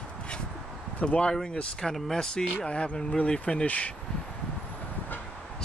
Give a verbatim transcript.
The wiring is kind of messy. I haven't really finished